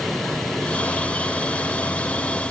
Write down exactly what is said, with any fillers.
(no speech)